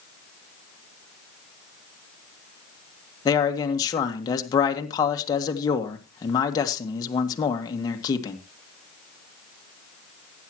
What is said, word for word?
They are again enshrined, as bright and polished as of yore, and my destiny is once more in their keeping.